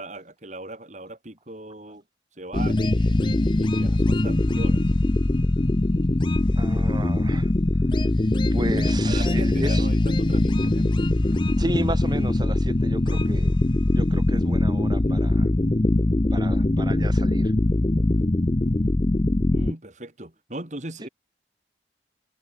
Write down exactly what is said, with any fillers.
a, a que la hora, la hora pico se vaya y viajas bastantes horas. Ah, pues a las siete es... ya no hay tanto tráfico, por ejemplo. Sí, más o menos a las siete yo creo que yo creo que es buena hora para para, para ya salir. Mm, perfecto. No, entonces sí.